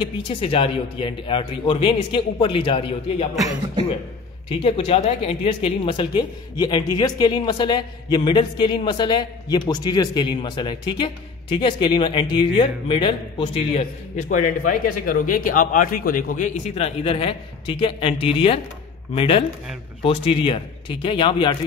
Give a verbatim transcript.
के पीछे से जा रही होती है आर्टरी और वेन इसके ऊपर ली जा रही होती है। ये आप लोगों का एमसीक्यू है, ठीक है। कुछ याद है कि एंटीरियर स्केलिन मसल के ये एंटीरियर स्केलिन मसल है, ये मिडल स्केलिन मसल है, ये पोस्टीरियर स्केलिन मसल है, ठीक है, ठीक है। स्केलिन एंटीरियर, मिडल, पोस्टीरियर, इसको आइडेंटिफाई कैसे करोगे कि आप आर्टरी को देखोगे इसी तरह इधर है, ठीक है, एंटीरियर, मिडल, पोस्टीरियर, ठीक है। यहाँ भी आर्टरी